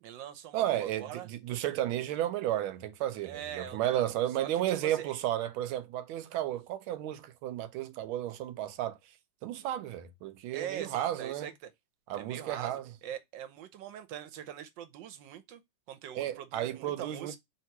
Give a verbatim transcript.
Ele lançou uma Não, boa é, é, de- agora. de- do sertanejo ele é o melhor, né? Não tem o que fazer, né? Ele é o É, que mais lança. Mas só dei que um tipo exemplo assim, só, né? Por exemplo, Matheus e Cauã. Qual que é a música que o Matheus e Cauã lançou no passado? Você não sabe, velho, porque é é meio exato, raso, é isso aí né? que tá- A é meio música é raso. rasa. É, é muito momentâneo. O sertanejo produz muito conteúdo, É, produz aí muita produz muito. música.